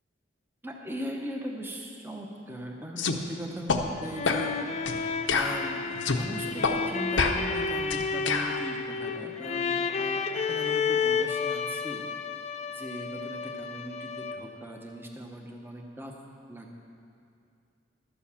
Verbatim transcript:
Nah, iya iya bagus. Oke, kan ketika terbukti, mmm, kamu sudah mencintai wanita terbukti berada dalam আ এখন আমার একটু বয়স যাচ্ছি যে নতুন একটা কমিউনিটিতে ঢোকা জিনিসটা আমার জন্য অনেক টাফ লাগে।